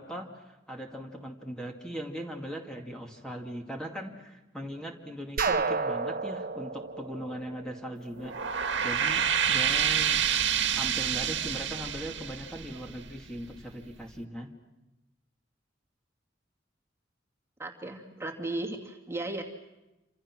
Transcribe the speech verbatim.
apa, ada teman-teman pendaki yang dia ngambilnya kayak di Australia. Karena kan mengingat Indonesia dikit banget ya untuk pegunungan yang ada saljunya. Jadi jarang, hampir nggak ada sih, mereka ngambilnya kebanyakan di luar negeri sih untuk sertifikasinya. Berat ya, berat di biaya.